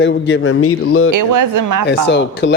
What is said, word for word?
They were giving me the look. It wasn't my and fault. And so